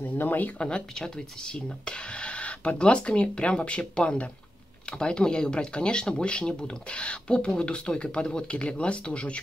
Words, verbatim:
На моих она отпечатывается сильно. Под глазками прям вообще панда. Поэтому я ее брать, конечно, больше не буду. По поводу стойкой подводки для глаз тоже очень